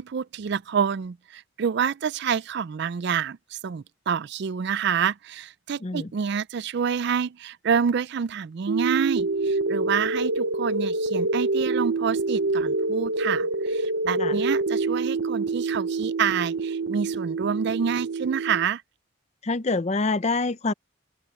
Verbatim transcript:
พูดทีละคนหรือว่าจะใช้ของบางอย่างส่งต่อคิวนะคะเทคอืมนิคเนี้ยจะช่วยให้เริ่มด้วยคำถามง่ายๆหรือว่าให้ทุกคนเนี่ยเขียนไอเดียลงโพสต์อิทก่อนพูดค่ะแบบเนี้ยค่ะจะช่วยให้คนที่เขาขี้อายมีส่วนร่วมได้ง่ายขึ้นนะคะ ถ้าเกิดว่าได้ความ